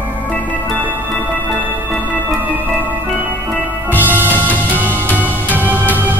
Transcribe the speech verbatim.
(no speech)